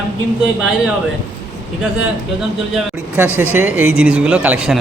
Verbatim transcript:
কিন্তু এই বাইরে হবে, ঠিক আছে? কেউ চলে যাবে। পরীক্ষা শেষে এই জিনিসগুলো কালেকশন